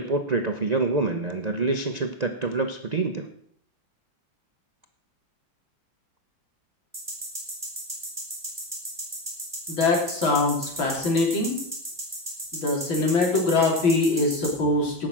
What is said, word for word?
portrait of a young woman and the relationship that develops between them. That sounds fascinating. The cinematography is supposed to